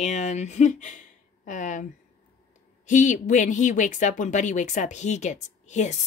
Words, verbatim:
And um, he, when he wakes up, when Buddy wakes up, he gets his